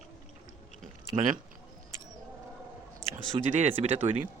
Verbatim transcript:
মানে সুজি দিয়ে রেসিপিটা তৈরি